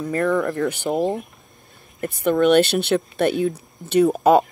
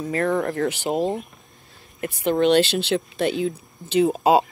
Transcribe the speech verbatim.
mirror of your soul. It's the relationship that you do